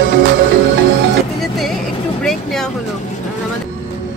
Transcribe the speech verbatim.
যেতে যেতে একটু ব্রেক নেওয়া হলো।